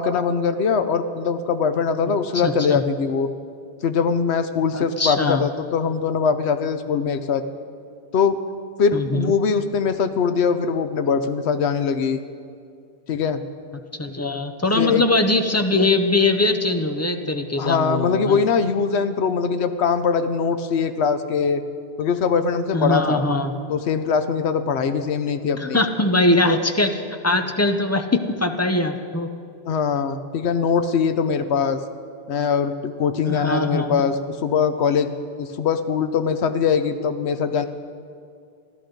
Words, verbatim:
करना बंद कर दिया और मतलब उसका बॉयफ्रेंड आता था, उसके अच्छा साथ चले अच्छा। जाती थी वो। फिर जब हम मैं स्कूल से उसको अच्छा। वापस आता था तो हम दोनों वापस आते थे स्कूल में एक साथ। तो फिर हम्म हम्म। वो भी उसने मेरे साथ छोड़ दिया, फिर वो अपने बॉयफ्रेंड के साथ जाने लगी। ठीक है। अच्छा अच्छा, थोड़ा फिर मतलब एक, अजीब सा बिहेव बिहेवियर चेंज हो गया एक तरीके से आप हाँ लोगों मतलब का कि ना। वही ना, यूज एंड थ्रो, मतलब कि जब काम पड़ा, जब नोट्स चाहिए क्लास के, क्योंकि उसका बॉयफ्रेंड हमसे बड़ा हाँ था, हाँ। तो सेम क्लास में नहीं था, तो पढ़ाई भी सेम नहीं थी अपनी। भाई आजकल, आजकल तो भाई पता ही है आपको। हाँ ठीक है, नोट्स चाहिए तो मेरे पास है, और कोचिंग जाना है हाँ तो मेरे हाँ। पास, सुबह कॉलेज, सुबह स्कूल तो मेरे साथ ही जाएगी, तब मेरे साथ जाना।